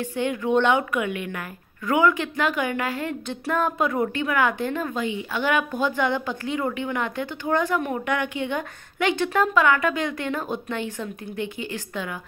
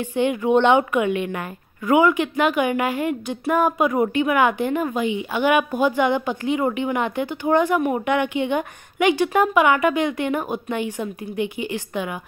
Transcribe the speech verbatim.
इसे roll out कर लेना है। रोल कितना करना है, जितना आप रोटी बनाते हैं ना वही। अगर आप बहुत ज़्यादा पतली रोटी बनाते हैं तो थोड़ा सा मोटा रखिएगा, लाइक जितना हम पराठा बेलते हैं ना उतना ही समथिंग। देखिए इस तरह